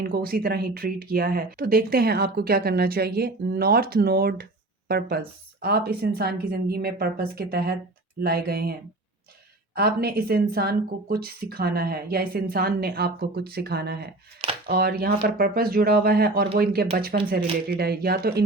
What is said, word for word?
इनको उसी तरह ही ट्रीट किया है। तो देखते हैं आपको क्या करना चाहिए। नॉर्थ नोड पर्पस, आप इस इंसान की ज़िंदगी में पर्पस के तहत लाए गए हैं। आपने इस इंसान को कुछ सिखाना है या इस इंसान ने आपको कुछ सिखाना है, और यहाँ पर पर्पस जुड़ा हुआ है और वो इनके बचपन से रिलेटेड है। या तो इन